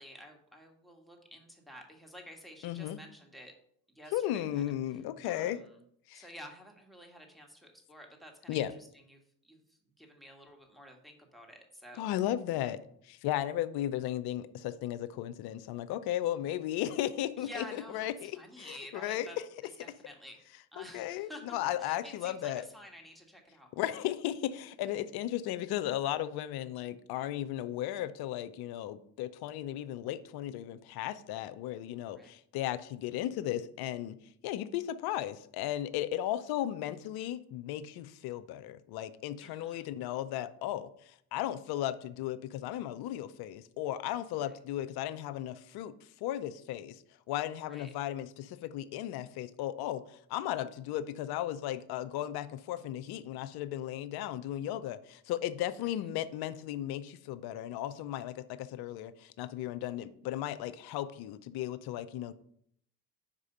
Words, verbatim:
I I will look into that because, like I say, she just Mhm. mentioned it yesterday, kind of. Hmm, okay. Um, so, yeah, I haven't really had a chance to explore it, but that's kinda Yeah. interesting. You've you've given me a little bit more to think about it, Oh, so I love that. Yeah, I never believe there's anything such thing as a coincidence. I'm like, "Okay, well, maybe." Yeah, no, that's Right? funny. That Right? that is definitely uh, Okay. No, I I actually it love seems like a that. sign I need to check it out. Right? And it it's interesting because a lot of women, like, aren't even aware of till, like, you know, their twenties, maybe even late twenties or even past that where, you know, Right. they actually get into this, and, yeah, you'd be surprised, and it it also mentally makes you feel better, like, internally to Mhm. know that, "Oh, I don't feel up to do it because I'm in my luteal phase," or, "I don't feel up Right. to do it 'cause I didn't have enough fruit for this phase," or, "I didn't have enough Right. vitamins specifically in that phase," or, "Oh, I'm not up to do it because I was, like, uh, going back and forth in the heat when I should have been laying down doing yoga." So, it definitely Right. men mentally makes you feel better, and it also might, like I like I said earlier, not to be redundant, but it might, like, help you to be able to, like, you know